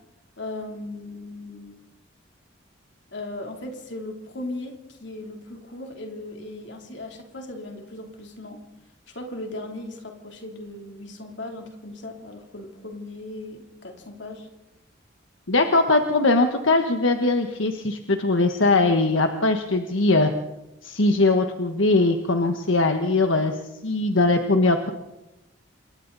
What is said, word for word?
Euh, euh, en fait, c'est le premier qui est le plus court et, le, et ainsi à chaque fois ça devient de plus en plus lent. Je crois que le dernier il se rapprochait de huit cents pages, un truc comme ça, alors que le premier, quatre cents pages. D'accord, pas de problème. En tout cas, je vais vérifier si je peux trouver ça et après, je te dis euh, si j'ai retrouvé et commencé à lire, euh, si dans les premières